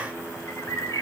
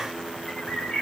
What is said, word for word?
(no speech)